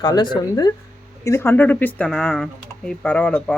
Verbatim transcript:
Colours வந்து இது hundred rupees தானா? ஏய் பரவாயில்லப்பா.